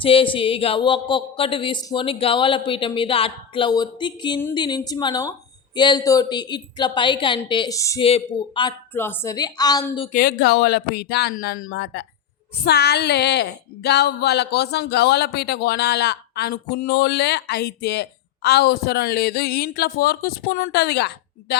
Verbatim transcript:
చేసి ఇక ఒక్కొక్కటి తీసుకొని గవ్వల పీట మీద అట్లా ఒత్తి కింది నుంచి మనం ఏళ్ళతోటి ఇట్లా పైకి అంటే షేపు అట్లా వస్తుంది. అందుకే గవ్వల పీట అన్నమాట. సాలే గవ్వల కోసం గవ్వల పీట కొనాలా అనుకున్నోళ్ళే అయితే అవసరం లేదు, ఇంట్లో ఫోర్క్ స్పూన్ ఉంటుందిగా